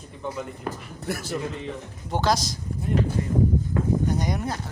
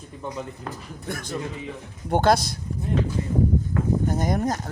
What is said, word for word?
Hindi pa balik yung so, bukas? Ngayon. Ngayon nga.